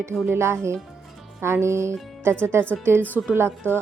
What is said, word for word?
ठेवलेला आहे आणि त्याचं त्याचं तेल सुटू लागतं